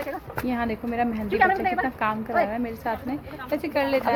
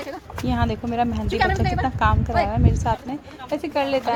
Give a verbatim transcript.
यहाँ देखो मेरा मेहंदी बच्चा कितना काम कराया है मेरे साथ में, ऐसे कर लेता है।